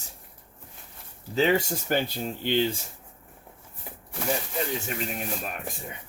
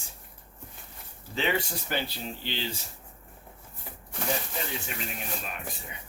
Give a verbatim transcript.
their suspension is, that, that is everything in the box there.